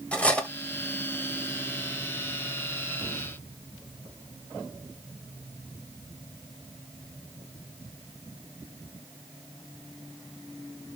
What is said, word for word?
(no speech)